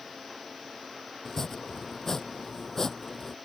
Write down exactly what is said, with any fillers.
(no speech)